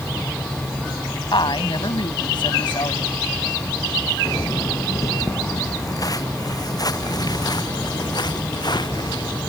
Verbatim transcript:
I never read, said Miss Elliot.